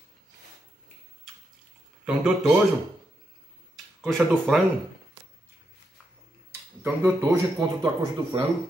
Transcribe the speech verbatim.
Então do tojo, coxa do frango. Então do tojo, enquanro tua coxa do frango.